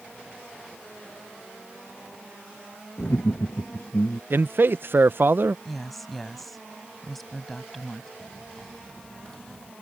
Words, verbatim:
In faith, fair father. Yes, yes, whispered Doctor Martin.